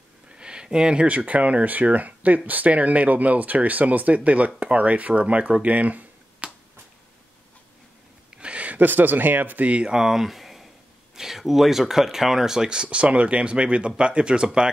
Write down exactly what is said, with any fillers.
And here's your counters here. They, standard NATO military symbols, they, they look alright for a micro game. This doesn't have the um, laser cut counters like some of their games. Maybe the if there's a back